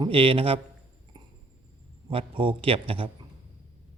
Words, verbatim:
A นะครับวัดโพเก็บนะครับ